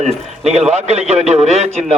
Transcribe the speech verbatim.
நீங்கள் வாக்களிக்க வேண்டிய ஒரே சின்னம்